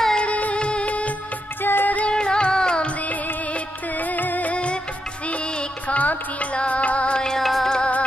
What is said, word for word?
चरणामृत सीखा पिलाया।